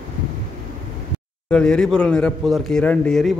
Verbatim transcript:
எரிபொருள் நிரப்புவதற்கு இரண்டு எரிபொருள்